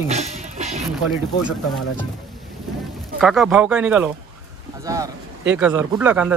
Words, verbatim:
Quality पाहू शकता मालाची. काका भाव काय निघालो? हजार एक हजार. कुठला कांदा?